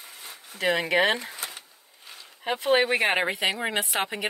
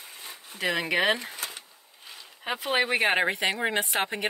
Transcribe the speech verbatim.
Doing good. Hopefully we got everything. We're going to stop and get